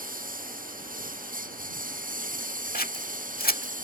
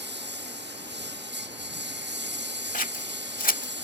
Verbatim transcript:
(no speech)